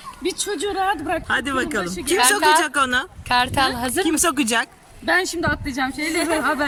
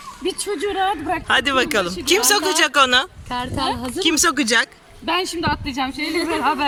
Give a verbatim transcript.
Bir çocuğu rahat bırak. Hadi bakalım. Kim sokacak onu? Kartal hazır. Kim sokacak? Ben şimdi atlayacağım şeyleri haber.